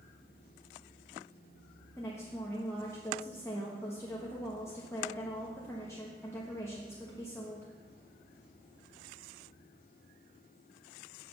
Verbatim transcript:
The next morning, large bills of sale posted over the walls declared that all of the furniture and decorations were to be sold.